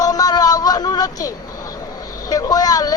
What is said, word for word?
અમારું આવવાનું નથી કે કોઈ આ